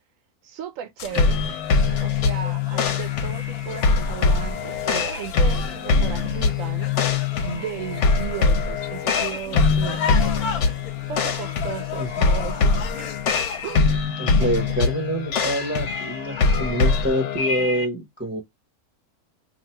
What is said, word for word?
súper chévere. O sea, hay de todo tipo de restaurantes, incluso restaurantes mexicanos deliciosos, que se pide un poco costosos, Es que Carmen no me habla una, como una estatua de como